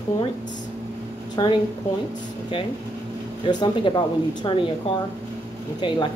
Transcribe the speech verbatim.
points, turning points, okay? There's something about when you turn in your car, okay, like